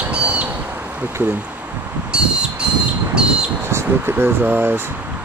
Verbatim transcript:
Look at him. Just look at those eyes.